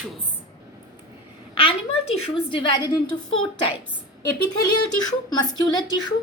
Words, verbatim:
tissues. Animal tissues divided into four types: epithelial tissue, muscular tissue,